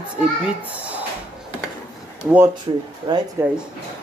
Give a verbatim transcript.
It's a bit watery, right guys?